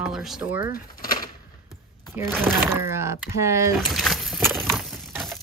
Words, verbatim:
dollar store. Here's another uh, Pez